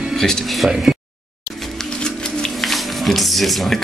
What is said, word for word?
Richtig. Fein. Das ist jetzt noch